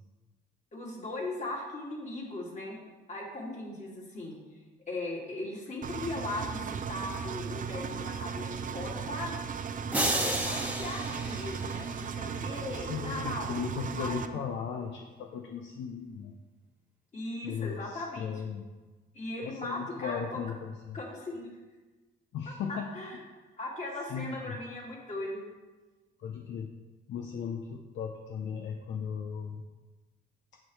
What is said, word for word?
Os dois arqui-inimigos, né, aí como quem diz assim, eh, ele sempre ia lá visitar o o velho na casa de fora, sabe. Eh, entre aspas mesmo, né, não sei o quê, tal. Ele conseguia Aí falar, tinha que ficar tocando sininho, né. Isso, Eles exatamente. é. E ele Nossa, é mata muito o da cara hora quando ele aparecia. tocando sino. Aquela cena pra Sim, mim é muito doida. pode crer. Uma cena muito top também é quando